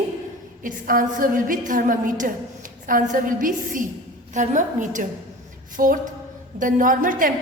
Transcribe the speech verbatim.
its answer will be thermometer. Its answer will be C, thermometer. Fourth, the normal temperature